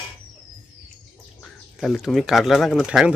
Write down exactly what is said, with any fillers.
তাহলে তুমি কাটলা না কেন ঠ্যাং